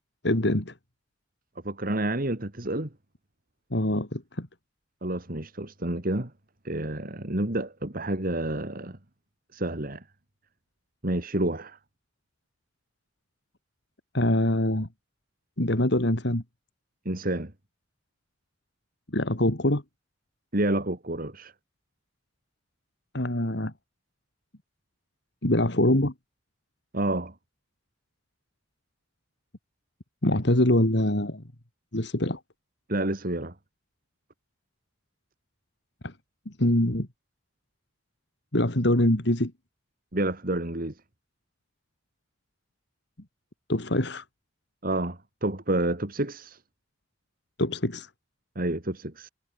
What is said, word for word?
ابدأ انت. افكر انا يعني وانت هتسأل. اه ابدأ انت. خلاص ماشي، طب استنى كده. آه، نبدأ بحاجة سهلة يعني. ماشي روح. آه جماد ولا إنسان؟ انسان. لا أكل كرة. ليه علاقة بالكورة يا باشا؟ آه بيلعب في أوروبا. اه. معتزل ولا لسه بيلعب؟ لا لسه بيلعب. مم، بيلعب في الدوري الإنجليزي. بيلعب في الدوري الانجليزي. توب فايف. اه توب آه، توب ستة. توب سكس. ايوه توب ستة.